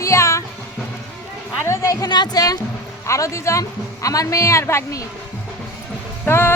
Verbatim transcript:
টিয়া আরো এখানে আছে আরো দুজন আমার মেয়ে আর ভাগ্নি তো